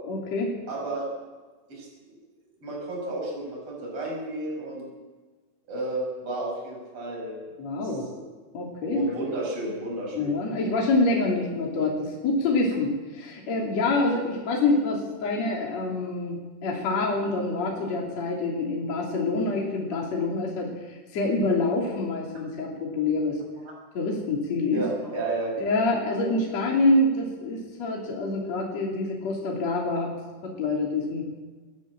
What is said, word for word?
Okay. Aber ich man konnte auch schon man konnte reingehen und, äh, war auf jeden Fall s Wow, okay. wu wunderschön, wunderschön. Ja, ich war schon länger nicht mehr dort. Das ist gut zu wissen. Ähm, ja, also ich weiß nicht, was deine, ähm, Erfahrung dann war zu der Zeit in in Barcelona. Ich finde, Barcelona ist halt sehr überlaufen, weil's so 'n sehr populäres Touristenziel ist. Ja, ja, ja, genau. Ja, also in Spanien, das ist halt also grad die diese Costa Brava hat hat leider diesen